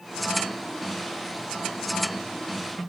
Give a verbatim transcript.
(no speech)